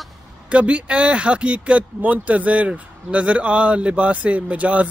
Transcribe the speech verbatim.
कभी ए हकीकत मुंतज़िर नजर आ लिबासे मिजाज